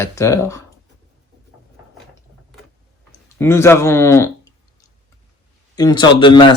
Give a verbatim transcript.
Nous avons une sorte de masse